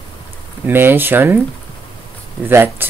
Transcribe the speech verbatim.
mention that